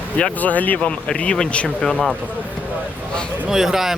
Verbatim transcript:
Як взагалі вам рівень чемпіонату? Ну, і граємо